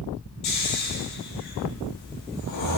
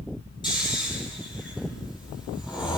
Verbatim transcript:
(no speech)